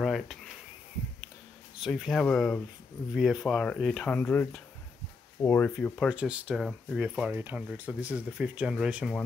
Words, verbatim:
Right, so if you have a V F R eight hundred, or if you purchased a V F R eight hundred, so this is the fifth generation one.